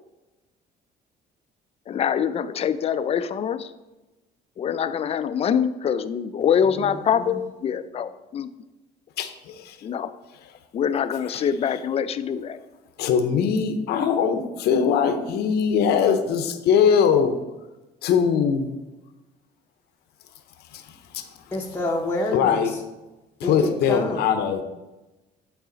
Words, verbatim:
And now you're going to take that away from us? We're not going to have no money because oil's not popping? Yeah, no. Mm-hmm. No. We're not going to sit back and let you do that. To me, I don't feel like he has the skill to... It's the awareness. Like, put them out of